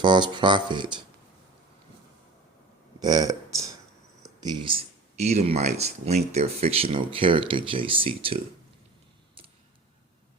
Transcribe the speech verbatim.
false prophet that these Edomites linked their fictional character J C to.